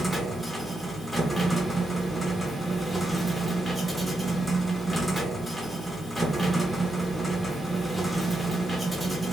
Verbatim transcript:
(no speech)